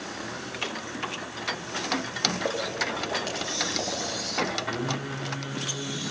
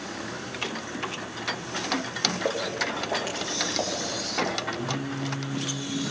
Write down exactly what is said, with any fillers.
(no speech)